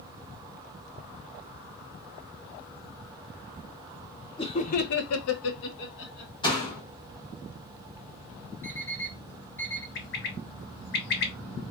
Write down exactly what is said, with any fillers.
(no speech)